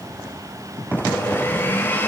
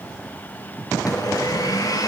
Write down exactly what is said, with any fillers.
(no speech)